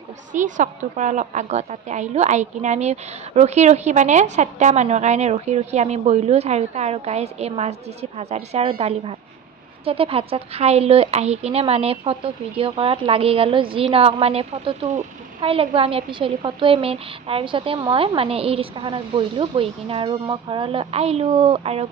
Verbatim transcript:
গুচি চকটোৰ পৰা অলপ আগত তাতে আহিলোঁ আহি কিনে আমি ৰখি ৰখি মানে চাৰিটা মানুহৰ কাৰণে ৰখি ৰখি আমি বহিলোঁ চাৰিটা আৰু গাইজ এই মাছ দিছে ভাজা দিছে আৰু দালি ভাত যাতে ভাত চাত খাই লৈ আহি কিনে মানে ফটো ভিডিঅ' কৰাত লাগি গ'লোঁ যি নহওক মানে ফটোটো উঠাই লাগিব আমি পিছলি ফটোৱে মেইন তাৰপিছতে মই মানে এই ৰিক্সাখনত বহিলোঁ বহি কিনে আৰু মই ঘৰলৈ আহিলোঁ আৰু